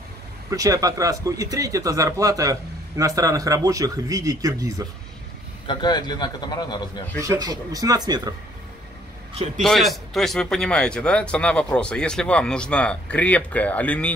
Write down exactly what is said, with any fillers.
включая покраску. И треть это зарплата иностранных рабочих в виде киргизов. Какая длина катамарана, размер? восемнадцать метров. пятьдесят... То есть, то есть вы понимаете, да, цена вопроса. Если вам нужна крепкая алюминиевая